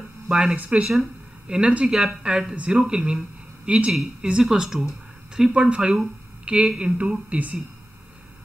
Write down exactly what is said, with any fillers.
by an expression energy gap at zero Kelvin Eg is equals to three point five K into T C.